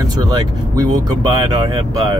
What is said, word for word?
We're like, we will combine our empires.